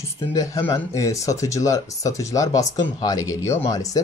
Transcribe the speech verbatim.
Üstünde hemen e, satıcılar satıcılar baskın hale geliyor maalesef.